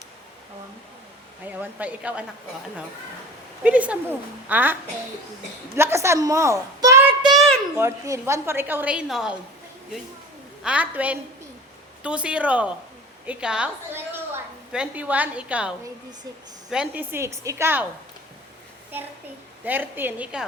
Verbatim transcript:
Awan. Ay, awan pa. Ikaw, anak ko. Ano? Bilisan mo. Ah? Lakasan mo. fourteen! fourteen. One for ikaw, Reynold. Ah, twenty. two zero. Ikaw? twenty-one. twenty-one. Ikaw? twenty-six. twenty-six. Ikaw? thirty. thirteen. Ikaw?